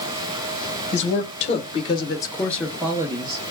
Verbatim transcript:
His work took because of its coarser qualities